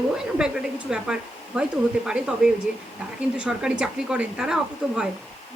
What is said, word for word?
এরকম টাইপের কিছু ব্যাপার হয়তো হতে পারে। তবে ওই যে তারা কিন্তু সরকারি চাকরি করেন, তারা অকুত ভয়